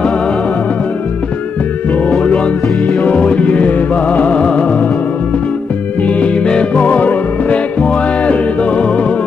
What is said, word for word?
Solo ansío lleva mi mejor recuerdo.